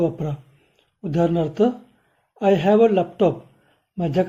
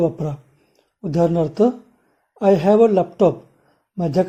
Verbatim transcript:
वापरा. उदाहरणार्थ, I have a laptop. माझ्याकडे